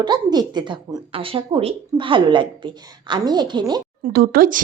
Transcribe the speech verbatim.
ওটা দেখতে থাকুন, আশা করি ভালো লাগবে। আমি এখানে দুটো